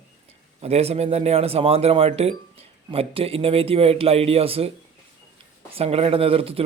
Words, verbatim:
അതേസമയം തന്നെയാണ് സമാന്തരമായിട്ട് മറ്റ് ഇന്നവേറ്റീവായിട്ടുള്ള ഐഡിയാസ് സംഘടനയുടെ നേതൃത്വത്തിൽ